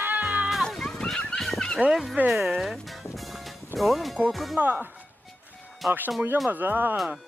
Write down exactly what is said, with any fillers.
Evet. Oğlum korkutma. Akşam uyuyamaz ha.